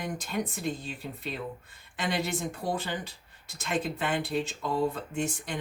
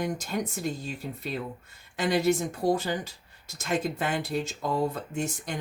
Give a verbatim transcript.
intensity you can feel, and it is important to take advantage of this energy.